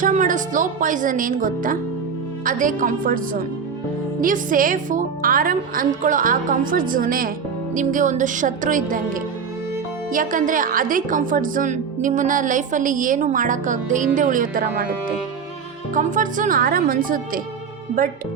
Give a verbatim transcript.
ಇಷ್ಟ ಮಾಡೋ slow Poisson ಏನು ಗೊತ್ತಾ? ಅದೇ ಕಂಫರ್ಟ್ ಝೋನ್. ನೀವು ಸೇಫು ಆರಾಮ್ ಅಂದ್ಕೊಳ್ಳೋ ಆ ಕಂಫರ್ಟ್ ಝೋನೇ ನಿಮಗೆ ಒಂದು ಶತ್ರು ಇದ್ದಂಗೆ. ಯಾಕಂದರೆ ಅದೇ ಕಂಫರ್ಟ್ ಝೋನ್ ನಿಮ್ಮನ್ನು ಲೈಫಲ್ಲಿ ಏನು ಮಾಡೋಕ್ಕಾಗದೆ ಹಿಂದೆ ಉಳಿಯೋ ಥರ ಮಾಡುತ್ತೆ. ಕಂಫರ್ಟ್ ಝೋನ್ ಆರಾಮ್ ಅನಿಸುತ್ತೆ, ಬಟ್